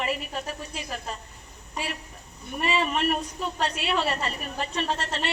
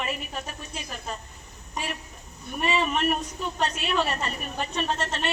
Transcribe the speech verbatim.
पढ़ाई नहीं करता, कुछ नहीं करता। फिर मैं मन उसको ऊपर से ये हो गया था, लेकिन बच्चों ने बताया था नहीं